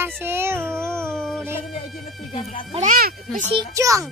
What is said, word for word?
Udah, masih curang.